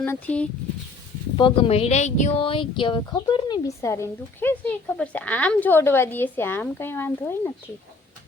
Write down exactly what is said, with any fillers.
નથી, પગમાં ઈડાઈ ગયો હોય કે હવે ખબર નહીં, બિચારીને દુખે છે ખબર છે. આમ જોડવા દે છે, આમ કંઈ વાંધો નથી.